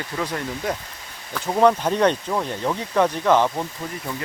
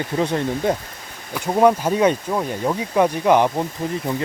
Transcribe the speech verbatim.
들어서 있는데 조그만 다리가 있죠. 예, 여기까지가 본토지 경계